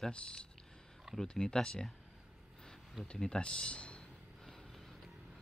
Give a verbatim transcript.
rutinitas rutinitas ya rutinitas